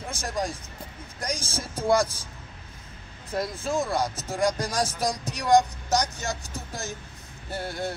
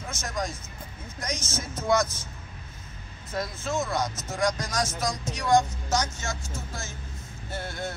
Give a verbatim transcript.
Proszę Państwa, w tej sytuacji cenzura, która by nastąpiła tak jak tutaj